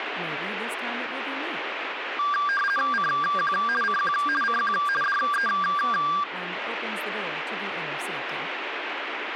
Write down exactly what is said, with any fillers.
Maybe this time it will be me. Finally, the gal with the too red lipstick puts down her phone and opens the door to the inner sanctum.